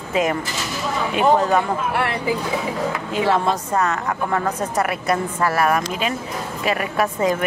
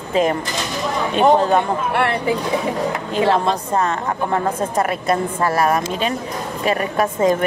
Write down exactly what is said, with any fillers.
Este, y pues vamos y vamos a, a comernos esta rica ensalada. Miren qué rica se ve.